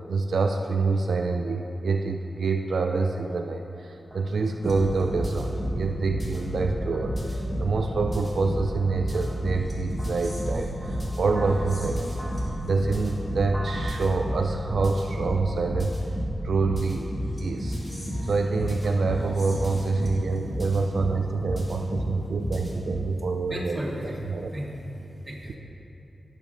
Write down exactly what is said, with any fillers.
The stars twinkled silently, yet it gave travelers in the night. The trees grow without a sound, yet they give life to all. The most powerful forces in nature, they feel right, right, all work in silence. Doesn't that show us how strong silence truly is? So I think we can wrap up our conversation here. It was so nice to have a conversation with you. Thank you, thank you for your Thanks for the time. valuable Thank you. Thank you.